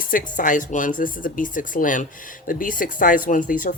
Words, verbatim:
six size ones. This is a B six limb. The B six size ones, these are